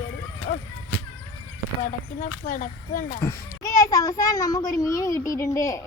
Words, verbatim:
നമുക്കൊരു മീൻ കിട്ടിയിട്ടുണ്ട്.